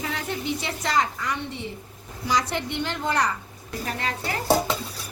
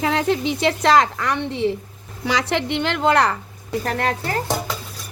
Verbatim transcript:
এখানে আছে বিচের চাট আম দিয়ে, মাছের ডিমের বড়া, এখানে আছে